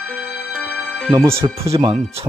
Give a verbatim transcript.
너무 슬프지만 참